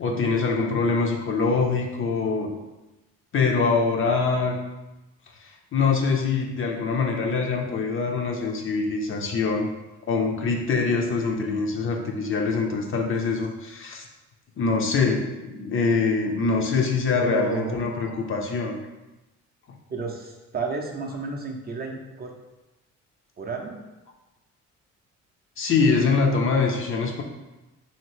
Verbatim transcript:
o tienes algún problema psicológico, pero ahora no sé si de alguna manera le hayan podido dar una sensibilización o un criterio a estas inteligencias artificiales, entonces tal vez eso, no sé, eh, no sé si sea realmente una Pero, preocupación. pero ¿sabes más o menos en qué la incorporaron? Sí, es en la toma de decisiones